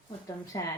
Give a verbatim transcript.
మొత్తం శారీ